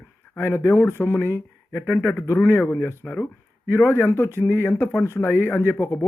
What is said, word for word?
ఆయన దేవుడి సొమ్ముని ఎట్టంటే అటు దుర్వినియోగం చేస్తున్నారు. ఈరోజు ఎంత వచ్చింది, ఎంత ఫండ్స్ ఉన్నాయి అని చెప్పి ఒక